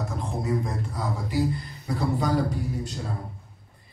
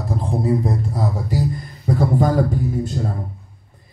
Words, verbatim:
התנחומים ואת אהבתי, וכמובן לפעילים שלנו.